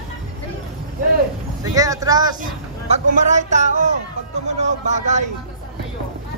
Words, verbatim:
Sige, atras. Pag umaray, tao. Pag tumunog, bagay.